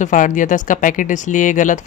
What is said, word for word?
फाड़ दिया था। इसका पैकेट इसलिए गलत